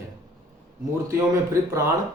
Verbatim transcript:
मूर्तियों में फिर प्राण